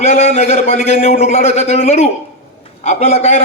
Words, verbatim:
आपल्याला नगरपालिका निवडणूक लढवायच्या त्यावेळी लढू. आपल्याला काय